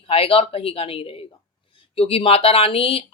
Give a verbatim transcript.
खाएगा और कहीं का नहीं रहेगा, क्योंकि माता रानी